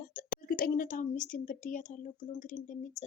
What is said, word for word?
እርግጠኝነት አሁን ሚስቴን በድያታለሁ ብሎ እንግዲህ እንደሚጸ